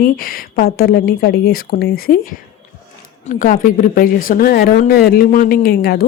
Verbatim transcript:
పాత్రలన్నీ కడిగేసుకునేసి coffee prepare చేస్తున్నాను. Around early morning ఏం కాదు,